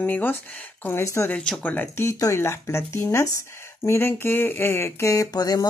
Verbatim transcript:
Amigos, con esto del chocolatito y las platinas, miren que, eh, que podemos